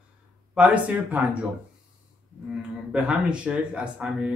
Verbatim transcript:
بررسی پنجم، به همین شکل از همین